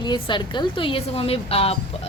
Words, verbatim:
ये सर्कल, तो ये सब हमें